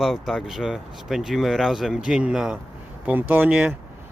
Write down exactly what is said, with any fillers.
Także spędzimy razem dzień na pontonie.